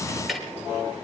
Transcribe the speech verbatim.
(no speech)